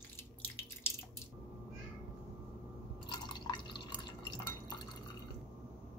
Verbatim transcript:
(no speech)